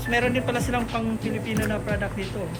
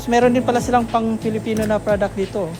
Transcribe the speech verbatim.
Meron din pala silang pang Filipino na product dito.